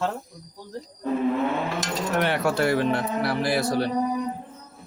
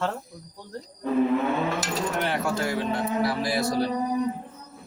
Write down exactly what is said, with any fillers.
আমি কথা কইবেন না, আপনি চলেন।